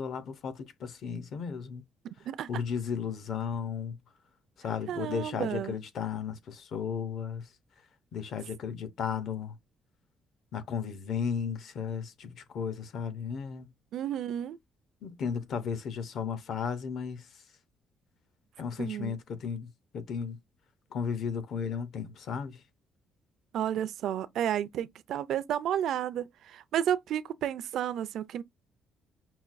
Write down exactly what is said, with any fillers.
lá por falta de paciência mesmo, por desilusão, sabe? Por deixar de Caramba. acreditar nas pessoas, deixar de acreditar no, na convivência, esse tipo de coisa, sabe? É, Uhum. entendo que talvez seja só uma fase, mas é um Sim. sentimento que eu tenho, eu tenho convivido com ele há um tempo, sabe? Olha só. É, aí tem que talvez dar uma olhada. Mas eu fico pensando assim, o que